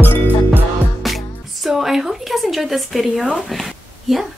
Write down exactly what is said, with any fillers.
So I hope you guys enjoyed this video. Yeah.